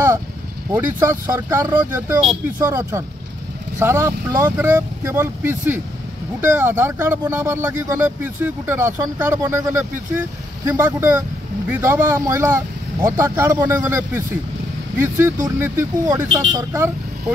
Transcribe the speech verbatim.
ओडिशा सरकार रो जेते ऑफिसर अछन सारा ब्लॉक रे केवल पीसी गुटे आधार कार्ड बनाबार लगी गले पीसी गुटे राशन कार्ड बने गले पीसी किंबा गुटे विधवा महिला भत्ता कार्ड बने गले पीसी पीसी दुर्नीति को ओडिशा सरकार